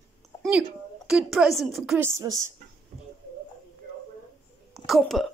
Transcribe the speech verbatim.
New good present for Christmas. Copper.